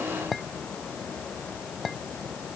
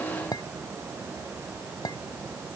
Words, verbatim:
(no speech)